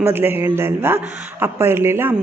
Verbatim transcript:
ಮೊದಲೇ ಹೇಳ್ದೆ ಅಲ್ವಾ, ಅಪ್ಪ ಇರಲಿಲ್ಲ,